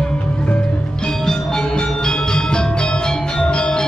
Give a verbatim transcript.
(no speech)